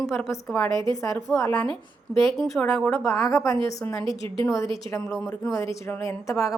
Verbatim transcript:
పర్పస్కి వాడేది సర్ఫ్. అలానే బేకింగ్ సోడా కూడా బాగా పనిచేస్తుందండి జిడ్డును వదిలించడంలో, మురికిని వదిలించడంలో ఎంత బాగా